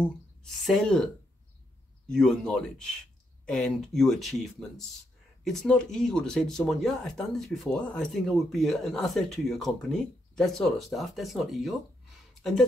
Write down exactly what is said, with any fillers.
sell your knowledge and your achievements. It's not ego to say to someone, yeah, I've done this before. I think I would be an asset to your company. That sort of stuff. That's not ego. And that's